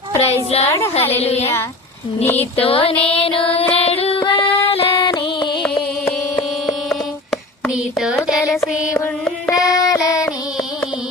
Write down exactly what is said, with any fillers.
Praise lord, హల్లెలూయా. నీతో నేను నడువాలని, నీతో కలిసి ఉండాలని